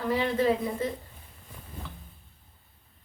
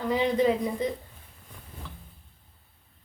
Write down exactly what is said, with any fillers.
അങ്ങനെയാണ് ഇത് വരുന്നത്.